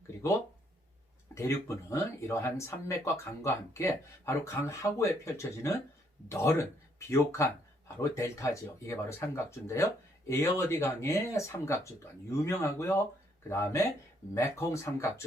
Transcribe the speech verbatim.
그리고 대륙부는 이러한 산맥과 강과 함께 바로 강 하구에 펼쳐지는 넓은 비옥한 바로 델타 지역, 이게 바로 삼각주인데요. 에어워디 강의 삼각주 또한 유명하고요. 그 다음에 메콩 삼각주,